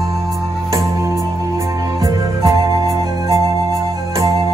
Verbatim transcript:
(no speech)